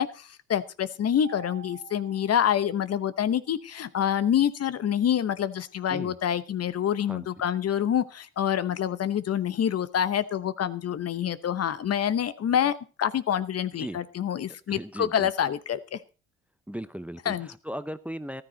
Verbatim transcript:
तो एक्सप्रेस नहीं करूँगी। इससे मेरा आई मतलब होता है ना कि अ, नेचर नहीं मतलब जस्टिफाई हुँ, होता है कि मैं रो रही हाँ हूँ तो जी। कमज़ोर हूँ और मतलब होता नहीं कि जो नहीं रोता है तो वो कमज़ोर नहीं है। तो हाँ, मैंने मैं काफ़ी कॉन्फिडेंट फ़ील जी। करती हूँ अ, इस मिथ को जी, गलत बिल्कुल। साबित करके। बिल्कुल, बिल्कुल। हाँ जी। तो अगर कोई नया